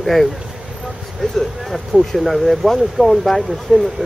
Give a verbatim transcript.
There. Is it? That pushing over there. One has gone back, the sim